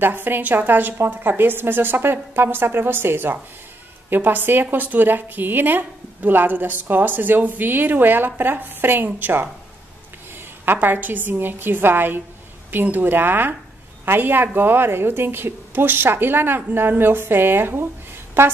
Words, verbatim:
da frente, ela tá de ponta cabeça, mas é só pra, pra mostrar pra vocês, ó. Eu passei a costura aqui, né, do lado das costas, eu viro ela pra frente, ó. A partezinha que vai pendurar, aí agora eu tenho que puxar, ir lá na, na, no meu ferro,